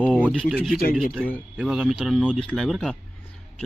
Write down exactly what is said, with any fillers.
हो दिसतोय दिसतोय दिसतोय हे बघा मित्रांनो दिसलाय बरं का.